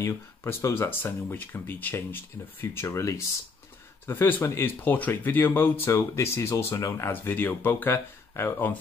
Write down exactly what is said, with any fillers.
but I suppose that's something which can be changed in a future release. So the first one is portrait video mode. So this is also known as video bokeh. Uh, on